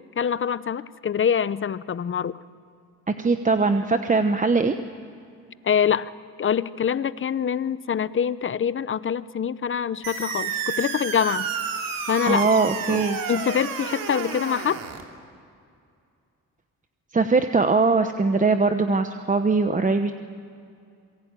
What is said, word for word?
كلنا طبعا سمك، اسكندريه يعني سمك طبعا معروف. اكيد طبعا. فاكره محل ايه؟ آه لا، اقول لك الكلام ده كان من سنتين تقريبا او ثلاث سنين، فانا مش فاكره خالص، كنت لسه في الجامعه، فانا لا. اه اوكي. انت سافرتي حته قبل كده مع حد؟ سافرت اه اسكندريه برضو مع صحابي وقرايبي.